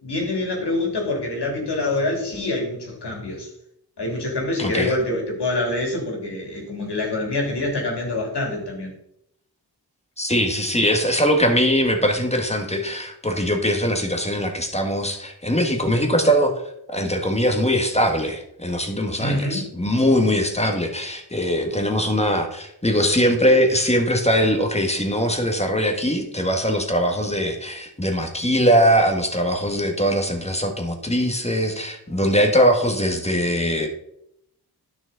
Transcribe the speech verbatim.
viene bien la pregunta porque en el ámbito laboral sí hay muchos cambios. Hay muchos cambios y okay. que te, te puedo hablar de eso porque como que la economía argentina está cambiando bastante también. Sí, sí, sí, es, es algo que a mí me parece interesante porque yo pienso en la situación en la que estamos en México. México ha estado, entre comillas, muy estable en los últimos años, uh-huh. muy, muy estable. Eh, tenemos una, digo, siempre, siempre está el, ok, si no se desarrolla aquí, te vas a los trabajos de... de maquila, a los trabajos de todas las empresas automotrices, donde hay trabajos desde